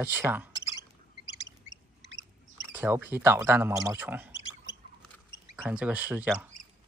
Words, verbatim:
呛，调皮捣蛋的毛毛虫，看这个视角，